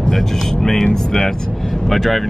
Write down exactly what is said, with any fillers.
That just means that my driving